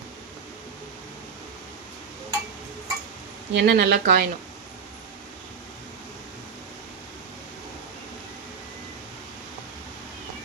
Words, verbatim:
எண்ணெய் நல்லா காயணும்.